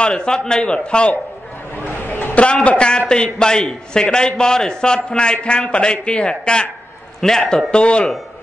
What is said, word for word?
บริสุทธิ์ในวัตถุตรังประกาศตีใบเสกได้บริสุทธิ์ภายข้างประเดกีหกะเนตตัวตูล